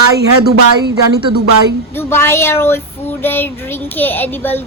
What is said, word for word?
হ্যাঁ দুবাই, জানি তো দুবাই। দুবাই আর ওই ফুড এর ড্রিঙ্কে এডিবল